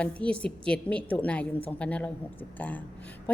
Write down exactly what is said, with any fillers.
วันที่สิบเจ็ดมิถุนายนสองพันห้าร้อยหกสิบเก้า